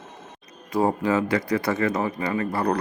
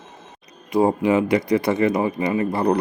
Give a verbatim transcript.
তো আপনারা দেখতে থাকেন, অনেক অনেক ভালো লাগে।